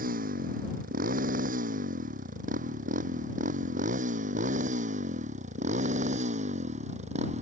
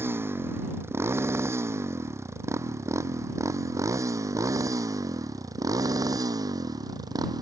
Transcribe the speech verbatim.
(no speech)